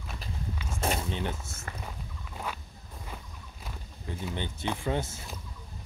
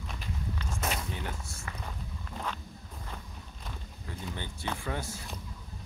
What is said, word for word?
ten minutes. Will it make difference?